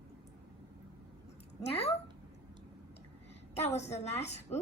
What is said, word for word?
Now, that was the last group.